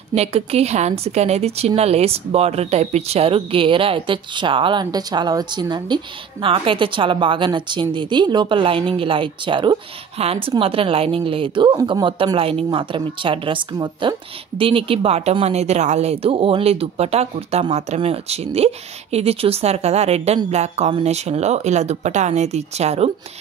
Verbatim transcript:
Neck కి hands కి అనేది చిన్న లేస్ బార్డర్ టైప్ ఇచ్చారు. గేరా అయితే చాలా అంటే చాలా వచ్చిందండి. నాకైతే చాలా బాగా నచ్చింది ఇది. లోపల లైనింగ్ ఇలా ఇచ్చారు. హ్యాండ్స్ కి మాత్రం లైనింగ్ లేదు, ఇంకా మొత్తం లైనింగ్ మాత్రం ఇచ్చారు డ్రెస్ కి మొత్తం. దీనికి బాటమ్ అనేది రాలేదు, ఓన్లీ దుప్పటా కుర్తా మాత్రమే వచ్చింది. ఇది చూస్తారు కదా, రెడ్ అండ్ బ్లాక్ కాంబినేషన్ లో ఇలా దుప్పటా అనేది ఇచ్చారు.